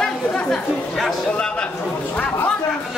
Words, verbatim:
Yaxşı, Allah'a.